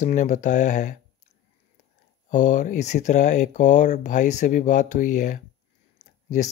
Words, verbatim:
तुमने बताया है। और इसी तरह एक और भाई से भी बात हुई है जिस